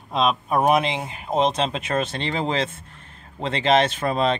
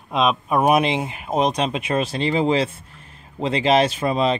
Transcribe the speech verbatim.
uh, are running oil temperatures, and even with with the guys from uh,